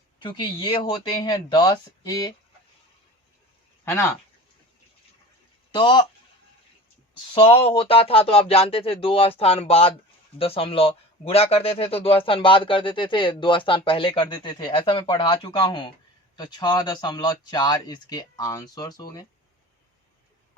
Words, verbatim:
क्योंकि ये होते हैं दस ए, है ना। तो सौ होता था तो आप जानते थे दो स्थान बाद दशमलव, गुणा करते थे तो दो स्थान बाद कर देते थे, दो स्थान पहले कर देते थे, ऐसा मैं पढ़ा चुका हूं। तो छह दशमलव चार इसके आंसर्स हो गए।